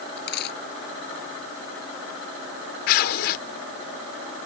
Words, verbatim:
(no speech)